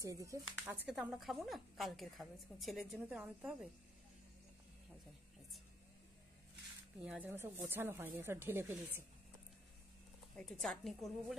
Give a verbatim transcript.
এদিকে আজকে তো আমরা খাবো না, কালকের খাবে, ছেলের জন্য তো আনতে হবে। পেঁয়াজ সব গোছানো হয়নি, সব ঢেলে ফেলেছি। একটু চাটনি করবো বলে